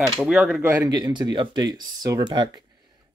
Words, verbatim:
But we are going to go ahead and get into the Update Silver Pack.